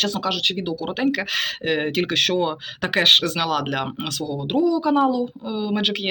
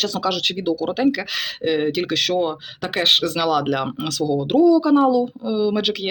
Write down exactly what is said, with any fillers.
Чесно кажучи, відео коротеньке, тільки що таке ж зняла для свого другого каналу Magic